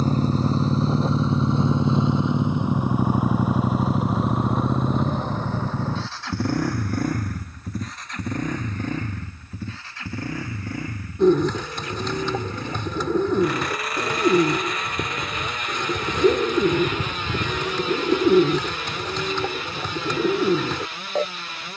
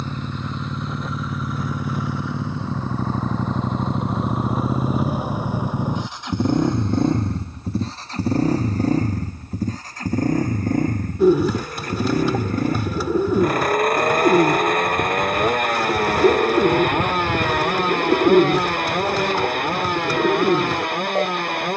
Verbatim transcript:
(no speech)